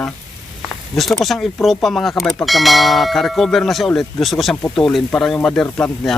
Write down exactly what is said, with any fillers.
Gusto ko siyang i-pro pa mga kabay, pagka maka-recover na siya ulit, gusto ko siyang putulin para yung mother plant niya